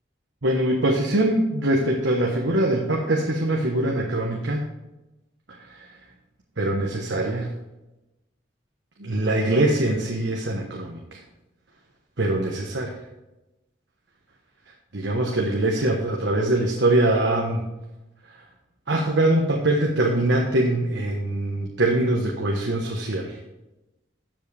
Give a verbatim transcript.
Bueno, mi posición respecto a la figura del Papa es que es una figura anacrónica, pero necesaria. La iglesia en sí es anacrónica, pero necesaria. Digamos que la iglesia a través de la historia ha, ha jugado un papel determinante en, en términos de cohesión social.